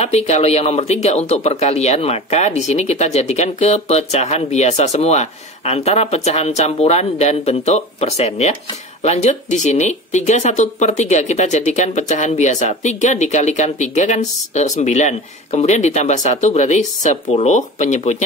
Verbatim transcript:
Tapi kalau yang nomor tiga untuk perkalian, maka di sini kita jadikan ke pecahan biasa semua, antara pecahan campuran dan bentuk persen ya. Lanjut di sini tiga satu per tiga kita jadikan pecahan biasa. tiga dikalikan tiga kan sembilan. Kemudian ditambah satu berarti sepuluh, penyebutnya